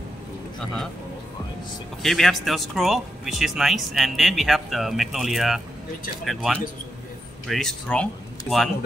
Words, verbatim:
Uh-huh. Okay, we have Stealth Scroll, which is nice, and then we have the Magnolia, that one, very strong one.